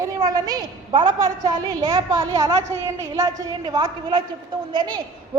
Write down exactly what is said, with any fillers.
లేని వాళ్ళని బలపరచాలి, లేపాలి, అలా చేయండి ఇలా చేయండి వాక్యం ఇలా చెప్తూ ఉందని